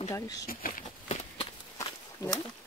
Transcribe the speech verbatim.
дальше. Да?